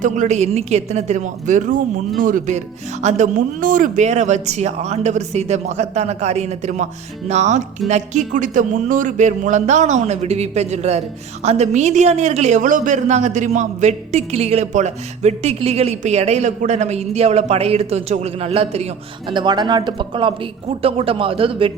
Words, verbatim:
உங்களோட எண்ணிக்கை எத்தனை தெரியுமா? வெறும் முந்நூறு பேர். அந்த முந்நூறு பேரை வச்சு ஆண்டவர் செய்த மகத்தான காரியம் என்ன தெரியுமா? நான் நக்கி குடித்த முந்நூறு பேர் மூலம்தான் நான் உன்னை விடுவிப்பேன்னு சொல்றாரு. அந்த மீதியானியர்கள் எவ்வளோ பேர் இருந்தாங்க தெரியுமா? வெட்டு கிளிகளை போல. வெட்டு கிளிகள் இப்போ இடையில கூட நம்ம இந்தியாவில் படையெடுத்து வச்சு உங்களுக்கு நல்லா தெரியும். அந்த வடநாட்டு பக்கம் அப்படி கூட்டம் கூட்டமாக, அதாவது வெட்டு